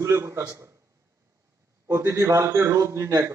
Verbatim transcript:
প্রকাশ করে, প্রতিটি ভাল্বের রোধ নির্ণয় করে।